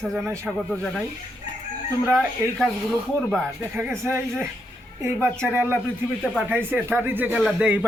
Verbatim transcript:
জানাই স্বাগত জানাই। তোমরা এই কাজগুলো করবা। দেখা গেছে এই যে এই বাচ্চারা আল্লাহ পৃথিবীতে পাঠাইছে, তারই যে আল্লাহ দেয়